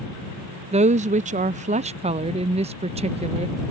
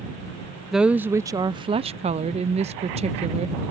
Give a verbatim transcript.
Those which are flesh colored in this particular